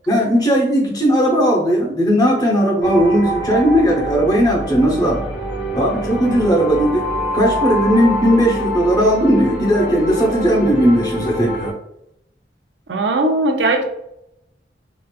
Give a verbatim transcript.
Ha, üç aylık için araba aldı ya. Dedim ne yapacaksın araba? Lan oğlum biz üç aylığına geldik. Arabayı ne yapacaksın? Nasıl al? Abi çok ucuz araba dedi. Kaç para? bin beş yüz dolara aldım diyor. Giderken de satacağım diyor bin beş yüze tekrar. Aa, gel